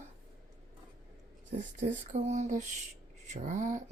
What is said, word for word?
Does this go on the strap?